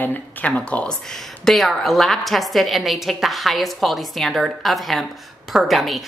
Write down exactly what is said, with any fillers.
and chemicals. They are lab tested and they take the highest quality standard of hemp per gummy.